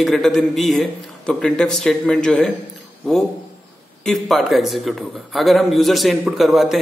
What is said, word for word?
Greater than B है तो printf statement जो है वो इफ पार्ट का एग्जीक्यूट होगा। अगर हम यूजर से इनपुट करवाते हैं